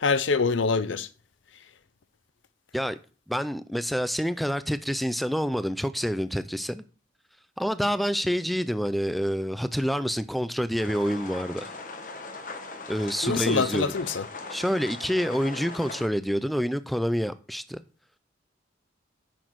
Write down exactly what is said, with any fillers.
Her şey oyun olabilir. Ya ben mesela senin kadar Tetris insanı olmadım. Çok sevdim Tetris'i. Ama daha ben şeyciydim hani e, hatırlar mısın Contra diye bir oyun vardı. E, suda Nasıl yüzüyordun. hatırlatır mısın? Şöyle iki oyuncuyu kontrol ediyordun. Oyunu Konami yapmıştı.